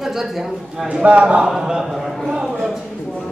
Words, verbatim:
这怎样？你爸爸。